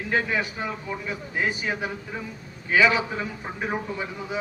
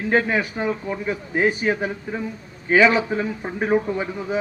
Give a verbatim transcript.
Indian national Congress ദേശീയ തലത്തിലും കേരളത്തിലും ഫ്രണ്ടിലോട്ട് വരുന്നത്